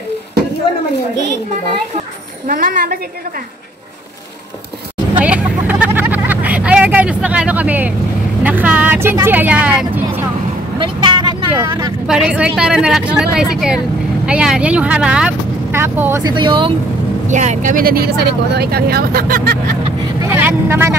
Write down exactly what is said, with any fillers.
Iwan naman yan din, di ba? Mama, mabas ito ka. Ayan. Ayan guys, nakano kami. Naka-chinchi, ayan. Chinchi. Baliktaran na rak. Baliktaran na rak na tricycle. Ayan, yan yung harap. Tapos, ito yung, yan, kami na dito sa likod. O, ikaw yung, ayan naman